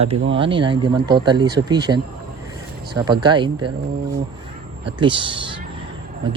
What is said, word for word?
Sabi ko nga kanina, hindi man totally sufficient sa pagkain, pero at least